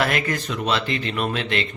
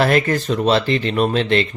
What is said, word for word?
है कि शुरुआती दिनों में देखने